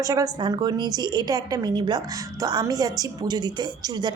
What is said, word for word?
সকাল স্নান করে নিয়েছি। এটা একটা মিনি ব্লগ। তো আমি যাচ্ছি পুজো দিতে। চুড়িদার